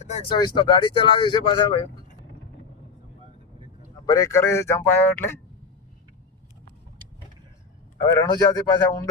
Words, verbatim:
એકસો વીસ તો ગાડી ચલાવી છે પાછા ભાઈ, બ્રેક કરે છે જમ્પ આવ્યો એટલે. હવે રણુજા થી પાછા ઊંડા